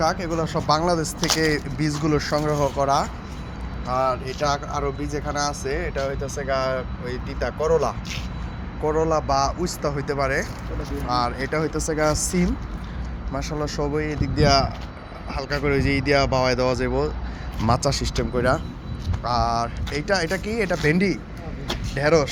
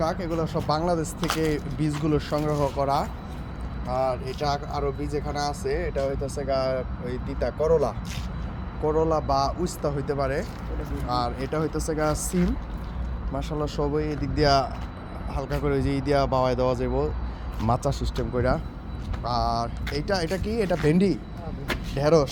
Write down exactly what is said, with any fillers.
শাক, এগুলো সব বাংলাদেশ থেকে বীজগুলো সংগ্রহ করা। আর এটা আরও বীজ এখানে আছে, এটা হইতেছে গা ওই তিতা করলা করলা বা উস্তা হইতে পারে। আর এটা হইতেছে গা সিম। মাশাআল্লাহ সবই এদিক দিয়া হালকা করে ওই যে ই দিয়া বাওয়ায় দেওয়া যাব মাচা সিস্টেম কইরা। আর এইটা এটা কি, এটা ভেন্ডি ঢেঁড়স।